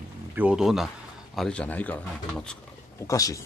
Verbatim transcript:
平等なあれじゃないからね、おかしいです。